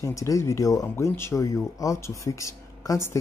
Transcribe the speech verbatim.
In today's video, I'm going to show you how to fix can't take